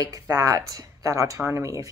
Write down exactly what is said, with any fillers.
like that, that autonomy, if